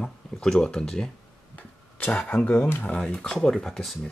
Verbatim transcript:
구조가 어떤지. 자, 방금 이 커버를 받겠습니다.